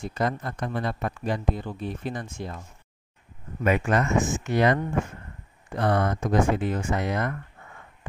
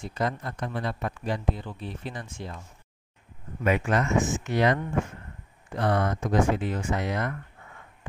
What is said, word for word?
dipastikan akan mendapat ganti rugi finansial. Baiklah, sekian uh, tugas video saya.